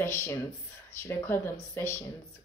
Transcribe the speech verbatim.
sessions, should I call them sessions,